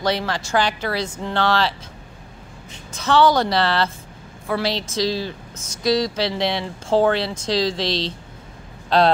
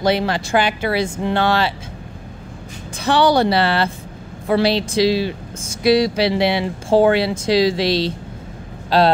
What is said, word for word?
My tractor is not tall enough for me to scoop and then pour into the